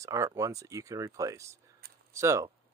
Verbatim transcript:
aren't ones that you can replace. So,